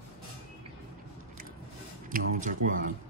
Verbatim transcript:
然后再过来。